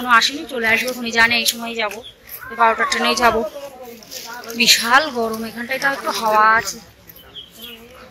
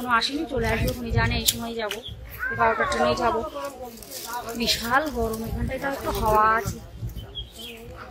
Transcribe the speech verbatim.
আসেনি, চলে আসবো, তুমি জানে এই সময় যাবো, বারোটার ট্রেনেই যাবো। বিশাল গরম, এখানটায় তাও একটু হাওয়া আছে।